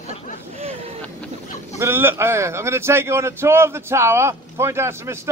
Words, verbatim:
I'm going to look. Uh, I'm going to take you on a tour of the tower. Point out some historic.